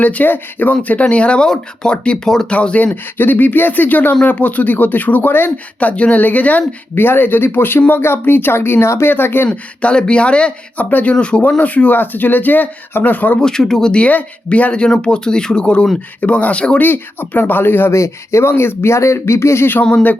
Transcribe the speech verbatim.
চলেছে এবং সেটা near about forty four thousand. যদি বিপিএসসির জন্য আপনারা প্রস্তুতি করতে শুরু করেন তার জন্য লেগে যান বিহারে। যদি পশ্চিমবঙ্গে আপনি চাকরি না পেয়ে থাকেন তাহলে বিহারে আপনার জন্য সুবর্ণ সুযোগ আসতে চলেছে। আপনার সর্বোচ্চটুকু দিয়ে বিহারের জন্য প্রস্তুতি শুরু করুন এবং আশা করি আপনার ভালোই হবে। এবং বিহারের বিপিএসসি সম্বন্ধে